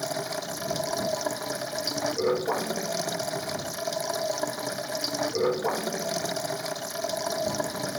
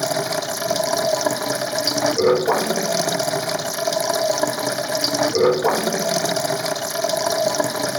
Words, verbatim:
(no speech)